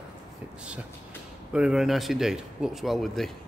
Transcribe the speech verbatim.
It's uh, very, very nice indeed. Looks well with the